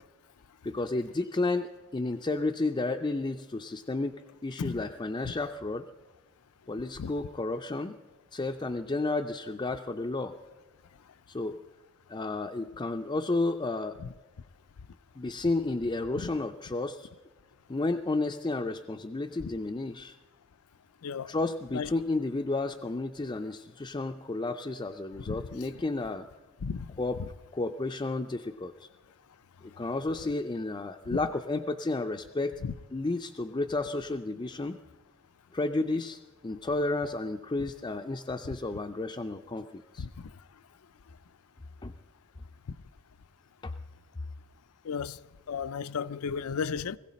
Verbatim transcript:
because a decline in integrity directly leads to systemic issues like financial fraud, political corruption, theft, and a general disregard for the law. So uh, it can also uh, be seen in the erosion of trust when honesty and responsibility diminish. Yeah. Trust I between individuals, communities, and institutions collapses as a result, making uh, co- cooperation difficult. You can also see it in uh, lack of empathy and respect leads to greater social division, prejudice, intolerance, and increased uh, instances of aggression or conflict. yes, uh, nice talking to you in another session.